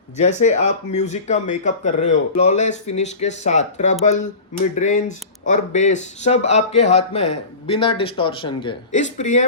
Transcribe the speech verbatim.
जैसे आप म्यूजिक का मेकअप कर रहे हो, फ्लॉलेस फिनिश के साथ ट्रबल, मिड रेंज और बेस सब आपके हाथ में है बिना डिस्टॉर्शन के। इस प्रीएम्प